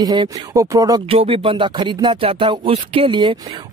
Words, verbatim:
है वो प्रोडक्ट जो भी बंदा खरीदना चाहता है उसके लिए